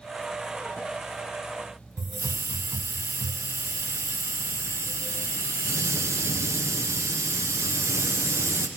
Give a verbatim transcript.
(no speech)